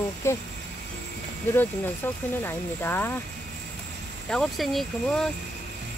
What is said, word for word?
이렇게 늘어지면서 그는 아닙니다. 약옵센이 금은